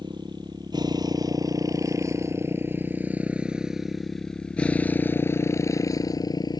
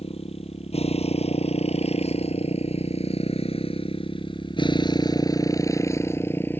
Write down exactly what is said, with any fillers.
(no speech)